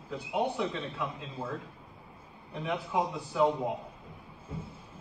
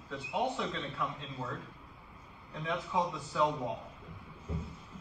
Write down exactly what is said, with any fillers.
that's also going to come inward, and that's called the cell wall.